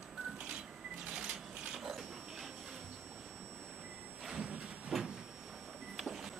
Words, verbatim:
(no speech)